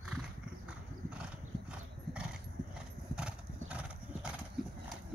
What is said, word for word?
(no speech)